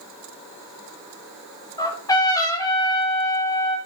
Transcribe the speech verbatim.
(no speech)